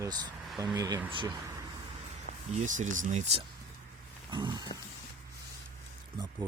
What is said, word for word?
Зараз поміряємо, чи є різниця.